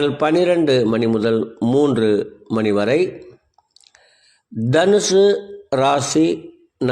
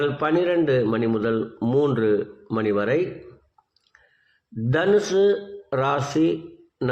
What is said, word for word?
பன்னிரண்டு மணி முதல் மூன்று மணி வரை. தனுசு ராசி